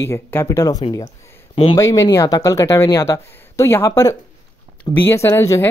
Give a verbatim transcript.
ठीक है, capital of India. Mumbai में नहीं आता, कलकत्ता में नहीं आता। तो यहाँ पर बी एस एन एल जो है